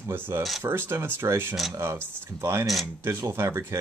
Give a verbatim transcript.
with the first demonstration of combining digital fabrication